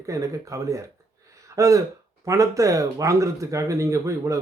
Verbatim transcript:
எனக்கு கவலையாக இருக்குது. அதாவது பணத்தை வாங்குறதுக்காக நீங்கள் போய் இவ்வளோ